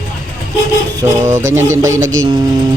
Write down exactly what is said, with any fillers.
So ganyan din ba yung naging